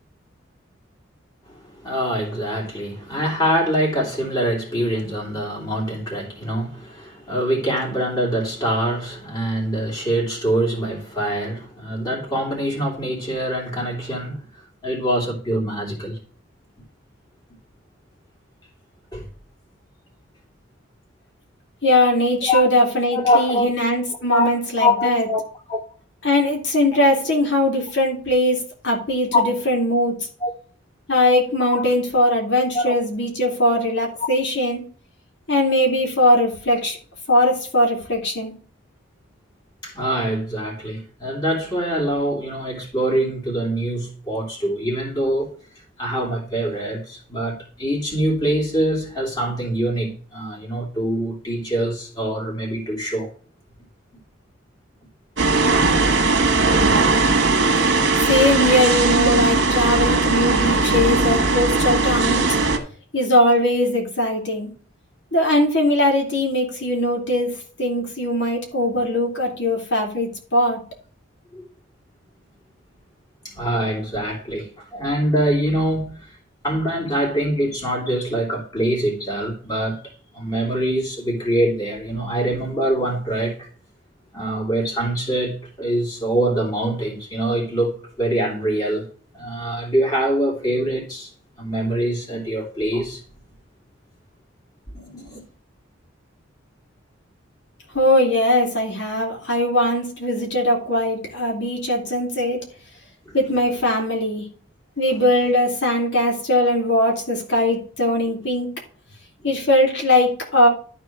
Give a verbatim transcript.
Oh, exactly. I had like a similar experience on the mountain trek, you know. Uh, we camped under the stars and uh, shared stories by fire. Uh, that combination of nature and connection, it was a pure magical. Yeah, nature definitely enhance moments like that. And it's interesting how different places appeal to different moods, like mountains for adventures, beaches for relaxation, and maybe for reflection, forest for reflection. Ah, exactly. And that's why I love, you know, exploring to the new spots too. Even though I have my favorites, but each new places has something unique, uh, you know, to teach us or maybe to show. Same here, you know, like traveling to new beaches or coastal towns is always exciting. The unfamiliarity makes you notice things you might overlook at your favorite spot. Ah, exactly. And uh, you know, sometimes I think it's not just like a place itself, but memories we create there. You know, I remember one trek uh, where sunset is over the mountains. You know, it looked very unreal. Uh, do you have uh, favorites, uh, memories at your place? Oh, yes, I have. I once visited a quiet uh, beach at sunset with my family. We built a sand castle and watched the sky turning pink. It felt like uh,